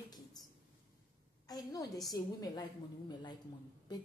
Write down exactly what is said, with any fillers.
take it. I know they say women like money, women like money, but